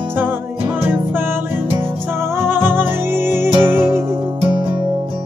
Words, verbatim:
time, my Valentine.